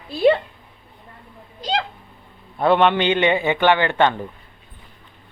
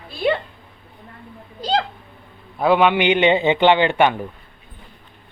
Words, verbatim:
అగో మమ్మీ వీళ్ళు ఎట్లా పెడతాను